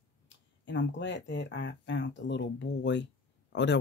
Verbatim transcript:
And I'm glad that I found the little boy. Oh, that